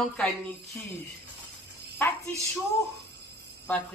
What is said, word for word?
Donc, Kaniki, pâtis chaud, pas très